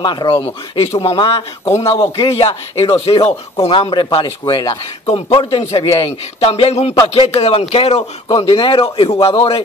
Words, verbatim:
más romo. Y su mamá con una boquilla y los hijos con hambre para la escuela. Compórtense bien. También un paquete de banqueros con dinero y jugadores